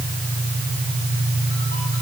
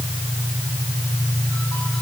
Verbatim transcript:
(no speech)